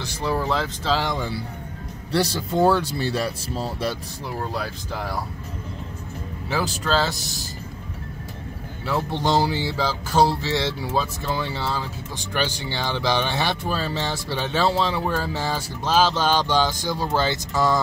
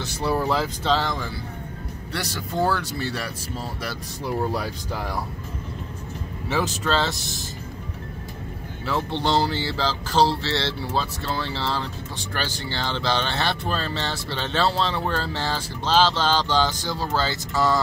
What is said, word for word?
a slower lifestyle, and this affords me that small, that slower lifestyle. No stress, no baloney about COVID and what's going on and people stressing out about it. I have to wear a mask, but I don't want to wear a mask, and blah, blah, blah, civil rights on.